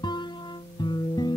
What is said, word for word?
(no speech)